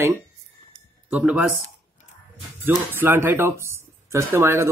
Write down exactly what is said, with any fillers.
तो अपने पास जो स्लांट हाइट ऑफ सिस्टम आएगा